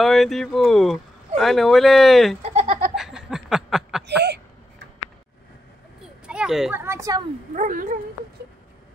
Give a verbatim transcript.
Oh, yang tipu. Mana boleh? Okey, ayah okay. buat macam brum brum.